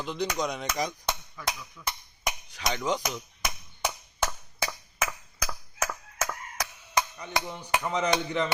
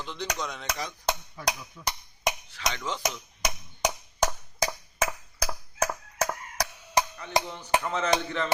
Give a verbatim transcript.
কতদিন করেন এই কাজ? ষাট বছর। ষাট বছর? কালীগঞ্জ খামারআইল গ্রামে